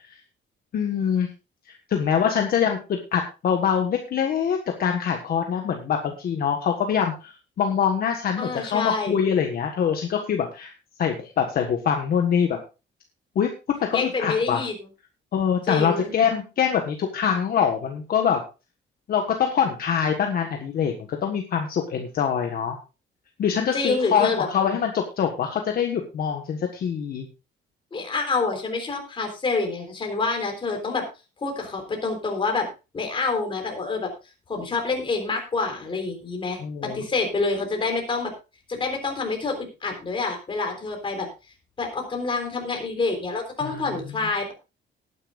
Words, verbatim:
อืม ถึงแม้ว่าฉันจะยังอึดอัดเบา ๆ เล็ก ๆ กับการขายคอร์สนะ เหมือนแบบบางทีน้องเขาก็พยายามมอง ๆ หน้าฉัน เออ เหมือนจะเขใ้ชามาคุย ่ อะไรอย่างเงี้ยเธอ ฉันก็ฟีลแบบใส่ แบบใส่หูฟังนู่นนี่แบบ อุ๊ย พูดไปแกล้งเป็นไมก็อึดอัด่ได้ว่ะ ยิน เออ แตจ่เราจะแกริง ้ง แกล้งแบบนี้ทุกครั้งเหรอ? มันก็แบบ เราก็ต้องผ่อนคลายบ้าง งานอดิเรกมันก็ต้องมีความสุข เอนจอยเนาะ หรือฉันจะซจริื้ง หรอคอืเธอแบบ ร์สของเขาไว้ให้มันจบ ๆ วะ เขาจะได้หยุดมองฉันสักที ไม่เอาอะ ฉันไม่ชอบ hard sell อย่างเงี้ย ฉันว่านะเธอต้องแบบพูดกับเขาไปตรง ๆ ว่าแบบไม่เอานะ แบบว่า เออ แบบผมชอบเล่นเองมากกว่า อะไรอย่างงี้ไหม อืปฏิเสม ธไปเลย เขาจะได้ไม่ต้องแบบ จะได้ไม่ต้องทำให้เธออึดอัดด้วยอะ เวลาเธอไปแบบ ไปออกกำลัง ทำงานอดิเรก เงี้ย เราก็อต้องผ่อนคลาา ย